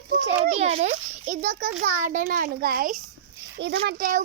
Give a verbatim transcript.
ചെടിയാണ്. ഇതൊക്കെ ഗാർഡൻ ആണ് ഗൈസ്. ഇത് മറ്റേ